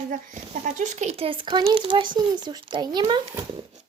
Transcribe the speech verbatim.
za paczuszkę i to jest koniec właśnie, nic już tutaj nie ma.